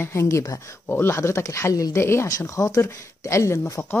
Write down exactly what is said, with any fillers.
هنجيبها واقول لحضرتك الحل ده ايه عشان خاطر تقلل نفقات